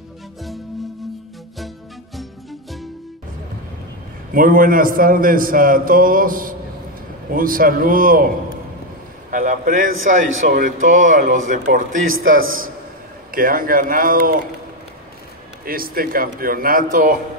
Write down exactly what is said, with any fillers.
Muy buenas tardes a todos. Un saludo a la prensa y sobre todo a los deportistas que han ganado este campeonato